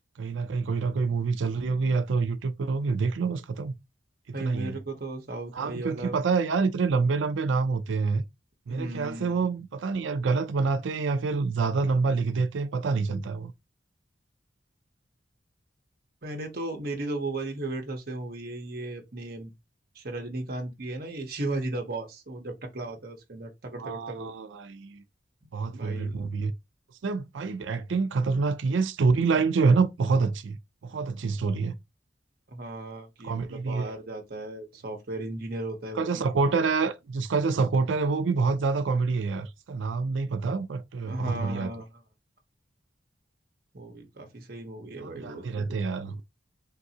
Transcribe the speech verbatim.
कहीं ना कहीं कोई ना कोई मूवी चल रही होगी, या तो यूट्यूब पे होगी, देख लो बस खत्म। भाई इतना ही है। मेरे को तो साउथ का नाम ये क्योंकि वाला। पता है यार, इतने लंबे लंबे नाम होते हैं, मेरे ख्याल से हम्म। वो पता नहीं यार गलत बनाते हैं या फिर ज्यादा लंबा लिख देते हैं, पता नहीं चलता वो। मैंने तो मेरी तो वो वाली फेवरेट सबसे मूवी है ये अपनी रजनीकांत की है ना, ये शिवाजी द बॉस, वो जब टकला होता है उसके अंदर तकड़ तकड़ तकड़। हाँ भाई, बहुत फेवरेट भाई मूवी है। उसने भाई एक्टिंग खतरनाक की है, स्टोरी लाइन जो है ना बहुत अच्छी है, बहुत अच्छी स्टोरी है। हाँ कि कॉमेडी मतलब भी है। बाहर जाता है, सॉफ्टवेयर इंजीनियर होता है उसका जो वो। सपोर्टर है जिसका जो सपोर्टर है वो भी बहुत ज्यादा कॉमेडी है यार, उसका नाम नहीं पता बट बहुत बढ़िया है। हाँ वो भी काफी सही मूवी है नाम भाई याद वो नहीं तो। रहते यार।